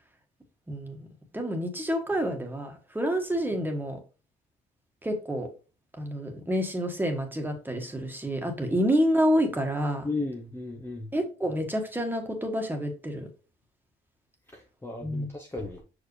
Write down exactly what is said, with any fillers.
うん、でも日常会話ではフランス人でも結構あの名詞の性間違ったりするし、あと移民が多いから、うんうんうん、結構めちゃくちゃな言葉喋ってる。まあ、でも確かに